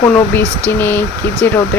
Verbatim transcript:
কোনো বৃষ্টি নেই, কি যে রোদে